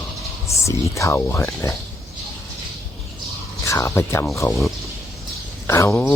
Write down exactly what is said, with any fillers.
สีเทาฮะนะขาประจำของเอา